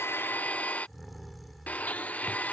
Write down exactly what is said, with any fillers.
(no speech)